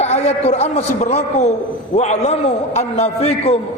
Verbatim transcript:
Ayat Quran masih berlaku. Wa'lamu anna fikum